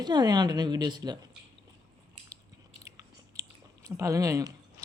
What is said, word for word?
ഞാൻ കണ്ടിട്ടുണ്ട് വീഡിയോസിൽ. അപ്പം അതും കഴിഞ്ഞു.